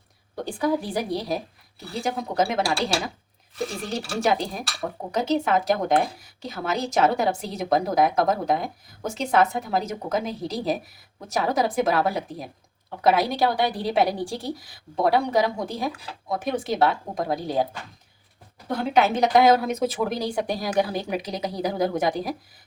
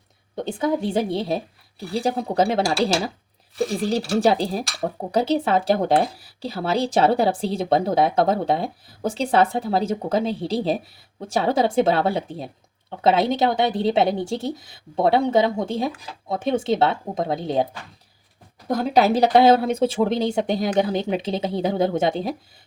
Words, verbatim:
तो इसका रीज़न ये है कि ये जब हम कुकर में बनाते हैं ना तो इजीली भुन जाते हैं। और कुकर के साथ क्या होता है कि हमारी चारों तरफ से ये जो बंद होता है, कवर होता है, उसके साथ साथ हमारी जो कुकर में हीटिंग है वो चारों तरफ से बराबर लगती है। और कढ़ाई में क्या होता है, धीरे पहले नीचे की बॉटम गर्म होती है और फिर उसके बाद ऊपर वाली लेयर। तो हमें टाइम भी लगता है और हम इसको छोड़ भी नहीं सकते हैं। अगर हम एक मिनट के लिए कहीं इधर उधर हो जाते हैं